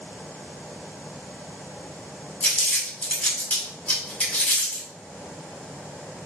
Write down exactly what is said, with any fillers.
(no speech)